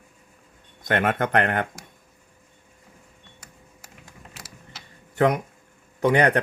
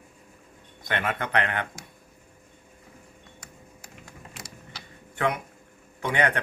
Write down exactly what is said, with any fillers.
ใส่น็อตเข้าไปนะครับช่วงตรงนี้จะ